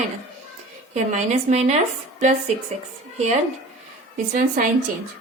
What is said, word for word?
Here minus minus plus six x. Here this one sign change.